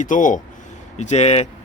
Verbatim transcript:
또 이제